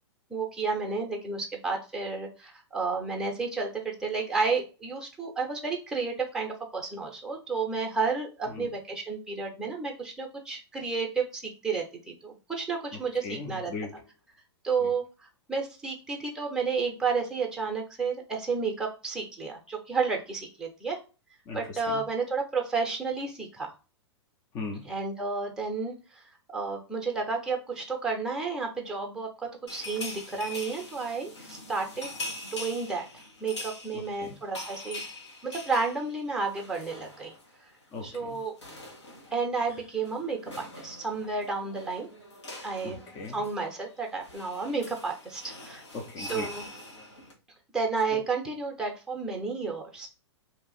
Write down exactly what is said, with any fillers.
वो किया मैंने, लेकिन उसके बाद फिर अ, मैंने ऐसे ही चलते-फिरते, like I used to I was very creative kind of a person also, तो मैं हर अपने हुँ, वेकेशन पीरियड में ना मैं कुछ ना कुछ क्रिएटिव सीखती रहती थी, तो कुछ ना कुछ मुझे ओके, सीखना रहता था। ग्रेट, तो ग्रेट। मैं सीखती थी, तो मैंने एक बार ऐसे ही अचानक से ऐसे मेकअप सीख लिया, जो कि हर लड़की सीख लेती है, बट इंटरेस्टिंग। मैंने थोड़ा प्रोफेशनली सीखा। हुँ, एंड देन अ, मुझे लगा कि अब कुछ तो करना है यहाँ पे, जॉब वॉब का तो कुछ सीन दिख रहा नहीं है, तो I started doing that. Makeup में ओके, मैं थोड़ा सा ऐसे, मतलब रैंडमली मैं आगे बढ़ने लग गई। So okay, and I became a makeup artist somewhere down the line. I okay, found my self that I am now a makeup artist. Okay, so great. Then I So continued that for many years.